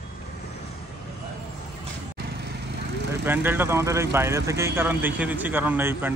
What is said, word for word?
এই প্যান্ডেলটা তোমাদের এই বাইরে থেকেই কারণ দেখিয়ে দিচ্ছি, কারণ এই প্যান্ডেল